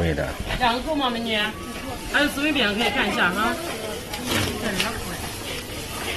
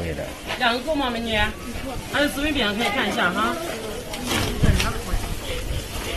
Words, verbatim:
对的。两个够吗，美女？还有十一点可以看一下哈。